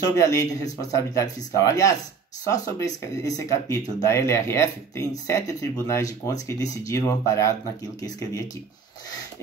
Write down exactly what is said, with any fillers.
sobre a Lei de Responsabilidade Fiscal. Aliás, só sobre esse, esse capítulo da L R F, tem sete tribunais de contas que decidiram amparado naquilo que eu escrevi aqui.